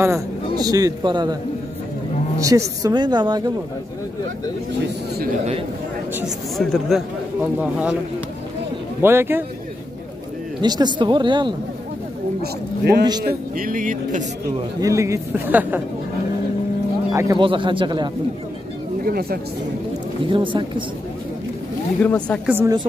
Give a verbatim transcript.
Ana shvit boradi. Chestisimi nimaga bu? Chestisidir. Chestisidirda. Allohu alam. Boy aka? Nechtasi bor realni? o'n besh ta. o'n besh ta? ellik yetti tasi bor. ellik yetti ta. Aka bozor qancha qilyapti? yigirma sakkiz. yigirma sakkiz. yigirma sakkiz million